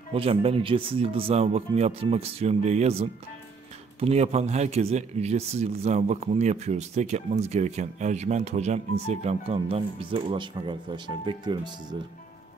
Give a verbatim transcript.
Hocam ben ücretsiz yıldızlama bakımı yaptırmak istiyorum diye yazın. Bunu yapan herkese ücretsiz yıldızlama bakımını yapıyoruz. Tek yapmanız gereken Ercüment Hocam Instagram kanalından bize ulaşmak arkadaşlar. Bekliyorum sizleri.